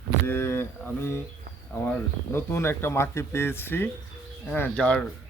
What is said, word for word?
যে আমি আমার নতুন একটা মাকে পেয়েছি, হ্যাঁ, যার